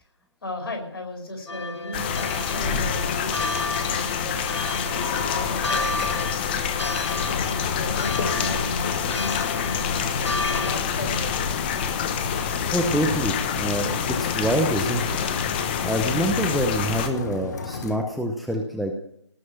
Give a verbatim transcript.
Uh, hi, I was just uh, reading about how biodiversity is changing everywhere. Uh, forest are disappearing, wildlife is decreasing, and what's happening? Oh, totally. Uh, it's wild, isn't it? I remember when having a smartphone felt like